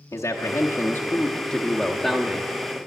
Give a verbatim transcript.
His apprehensions proved to be well-founded.